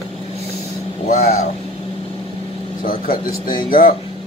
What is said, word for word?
Wow. So I cut this thing up.